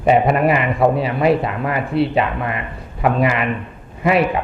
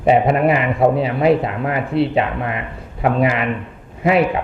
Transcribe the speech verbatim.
แต่พนักงานเขาเนี่ยไม่สามารถที่จะมาทำงานให้กับ